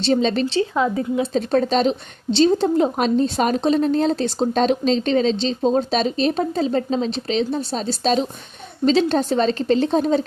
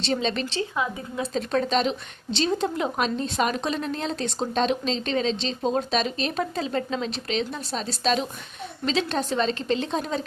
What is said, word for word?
విజయం లభించి ఆర్థికంగా స్థిరపడతారు. జీవితంలో అన్ని సానుకూల నిర్ణయాలు తీసుకుంటారు. Negative energy పోగొడతారు. ఏ పని తలబెట్టినా మంచి ప్రయోజనాలు సాధిస్తారు. మిథున రాశి వారికి పెళ్లి కాని వారికి